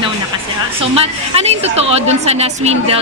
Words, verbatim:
Nauna kasi. Ah. So, ma ano yung totoo dun sa na-swindle